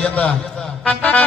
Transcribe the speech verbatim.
Kita